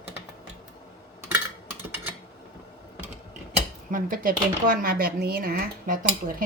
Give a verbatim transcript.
มันก็จะเป็นก้อนมาแบบนี้นะเราต้องเปิดให้